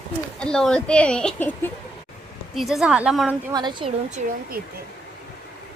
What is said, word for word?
लोळते मी. तिचं झालं म्हणून ती मला चिडून चिडून पिते.